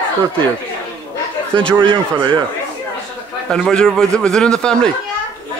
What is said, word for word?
Of course they did. Since you were a young fella, yeah. And was, there, was, it, was it in the family?